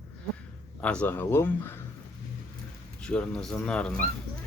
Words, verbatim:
А загалом чорнозонарна